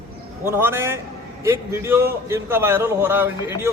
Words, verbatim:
उन्होंने एक वीडियो इनका वायरल हो रहा है, वीडियो